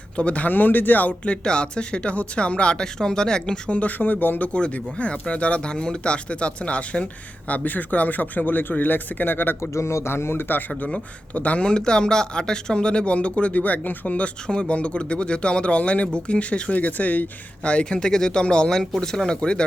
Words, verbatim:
তবে ধানমন্ডি যে আউটলেটটা আছে সেটা হচ্ছে আমরা আঠাশ রমজানে একদম সন্ধ্যার সময় বন্ধ করে দিব। হ্যাঁ, আপনারা যারা ধানমন্ডিতে আসতে চাচ্ছেন আসেন, বিশেষ করে আমি সবসময় বলি একটু রিল্যাক্সে কেনাকাটার জন্য ধানমন্ডিতে আসার জন্য। তো ধানমন্ডিতে আমরা আঠাশ রমজানে বন্ধ করে দিব, একদম সন্ধ্যার সময় বন্ধ করে দেবো, যেহেতু আমাদের অনলাইনে বুকিং শেষ হয়ে গেছে। এই এখান থেকে যেহেতু আমরা অনলাইন পরিচালনা করি